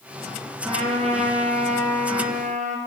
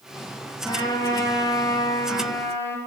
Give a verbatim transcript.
(no speech)